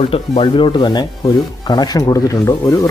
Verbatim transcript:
ബൾബിലോട്ട് തന്നെ ഒരു കണക്ഷൻ കൊടുത്തിട്ടുണ്ട്. ഒരു